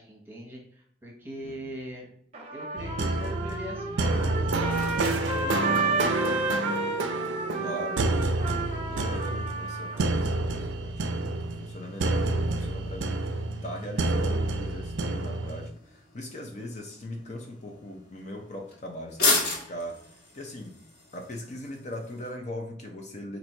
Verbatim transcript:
entende? Porque eu creio que eu quero viver assim mesmo, sem Claro, e é, essa funciona melhor, funciona para estar realizando coisas assim na prática. Por isso que às vezes assim, me cansa um pouco no meu próprio trabalho, sabe? Ficar... Porque assim, a pesquisa em literatura ela envolve o quê? Você